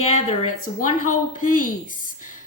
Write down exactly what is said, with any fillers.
together. It's one whole piece.